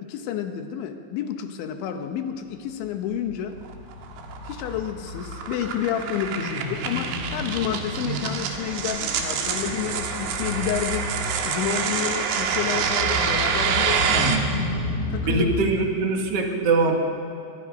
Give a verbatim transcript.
iki senedir değil mi? Bir buçuk sene pardon, bir buçuk iki sene boyunca hiç aralıksız, belki bir hafta unutmuşuzdur ama her cumartesi mekanın içine giderdik, Perşembe günleri içine giderdik, Cuma günleri bir şeyler yapardık. Birlikte yürüttüğünüz sürekli devam.